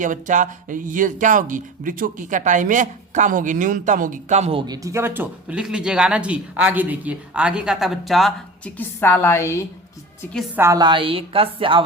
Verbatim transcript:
बच्चा ये क्या होगी, वृक्षों की कटाई में कम होगी, न्यूनतम होगी, कम होगी। ठीक है बच्चों, तो लिख लीजिएगा ना जी। आगे देखिए, आगे का था बच्चा चिकित्सालय, चिकित्सालय कस्य